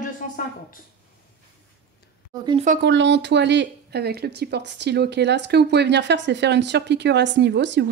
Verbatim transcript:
deux cent cinquante. Donc une fois qu'on l'a entoilé avec le petit porte-stylo qui est là, ce que vous pouvez venir faire, c'est faire une surpiqûre à ce niveau si vous